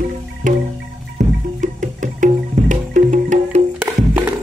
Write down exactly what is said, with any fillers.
(no speech)